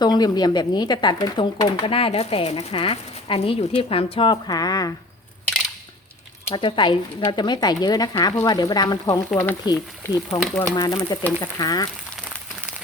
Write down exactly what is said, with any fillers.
ทรงเหลี่ยมๆแบบนี้จะตัดเป็นทรงกลมก็ได้แล้วแต่นะคะอันนี้อยู่ที่ความชอบค่ะเราจะใส่เราจะไม่ใส่เยอะนะคะเพราะว่าเดี๋ยวเวลามันพองตัวมันถีบถีบพองตัวมาแล้วมันจะเป็นกระทะ